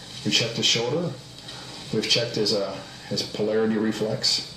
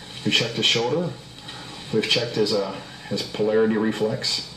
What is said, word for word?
We've checked his shoulder. We've checked his, uh, his polarity reflex.